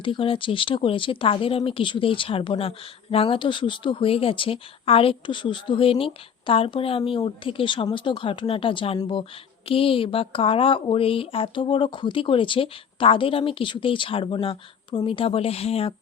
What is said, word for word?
ক্ষতি করার চেষ্টা করেছে তাদের আমি কিছুতেই ছাড়ব না। রাঙা তো সুস্থ হয়ে গেছে, আর একটু সুস্থ হয়ে নিক, তারপরে আমি ওর থেকে সমস্ত ঘটনাটা জানবো। কে বা কারা ওর এই এত বড় ক্ষতি করেছে তাদের আমি কিছুতেই ছাড়ব না। প্রমিতা বলে, হ্যাঁ